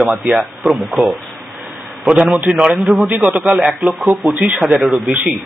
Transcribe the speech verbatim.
জামাতিয়া প্রমুখ। প্রধানমন্ত্রী নরেন্দ্র মোদী গতকাল এক লক্ষ পঁচিশ হাজারেরও বেশি